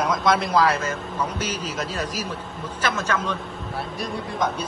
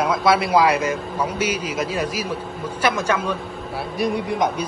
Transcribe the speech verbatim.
Ngoại quan bên ngoài về phóng đi thì gần như là zin một trăm phần trăm luôn. Đấy, như phiên bản